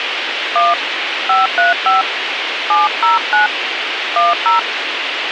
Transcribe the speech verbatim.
(no speech)